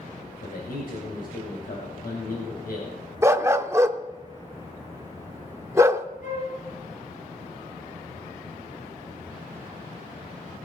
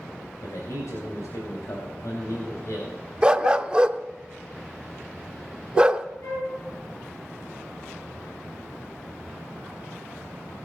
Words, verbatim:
Because at least it was giving a couple unneeded bills.